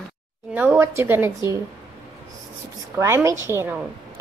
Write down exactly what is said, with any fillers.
You know what you're gonna do? Subscribe my channel.